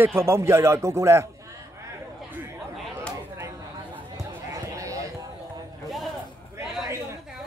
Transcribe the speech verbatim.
Phần bóng rời rồi cô cô đa.